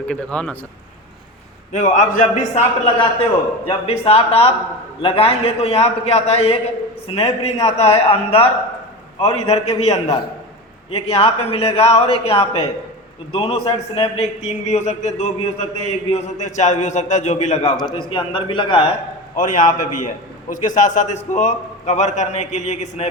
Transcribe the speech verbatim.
के दिखाओ ना सर। देखो अब जब भी शाफ्ट लगाते हो, जब भी शाफ्ट आप लगाएंगे तो यहाँ पे क्या आता है, एक स्नैप रिंग आता है अंदर और इधर के भी अंदर, एक यहाँ पे मिलेगा और एक यहाँ पे, तो दोनों साइड स्नैप रिंग तीन भी हो सकते हैं, दो भी हो सकते हैं, एक भी हो सकते हैं, चार भी हो सकता है, जो भी लगा होगा। तो इसके अंदर भी लगा है और यहाँ पे भी है। उसके साथ साथ इसको कवर करने के लिए कि स्नैप